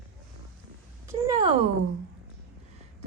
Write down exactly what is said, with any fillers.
Hello.